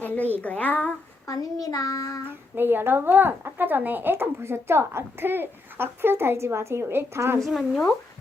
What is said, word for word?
엘로이고요. 아닙니다. 네, 여러분 아까 전에 일 탄 보셨죠? 악플, 악플 달지 마세요. 일 탄. 잠시만요.